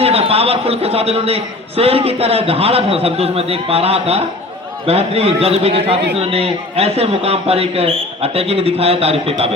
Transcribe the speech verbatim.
Powerful के साथ इन्होंने शेर की तरह दहाड़ा था संतोष में देख पा रहा था। बेहतरीन जज्बे के साथ इन्होंने ऐसे मुकाम पर एक अटैकिंग दिखाया, तारीफ के काबिल।